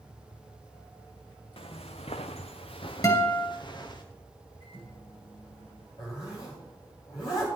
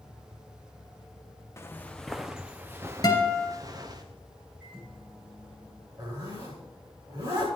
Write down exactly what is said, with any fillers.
(no speech)